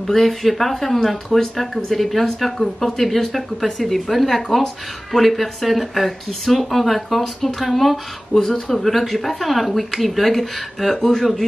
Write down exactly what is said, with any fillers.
Bref, je vais pas refaire mon intro, j'espère que vous allez bien, j'espère que vous portez bien, j'espère que vous passez des bonnes vacances pour les personnes euh, qui sont en vacances. Contrairement aux autres vlogs, je vais pas faire un weekly vlog euh, aujourd'hui.